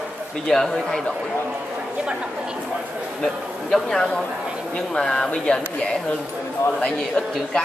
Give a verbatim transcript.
Bây giờ hơi thay đổi. Với bên học giống nhau thôi, nhưng mà bây giờ nó dễ hơn, tại vì ít chữ cái.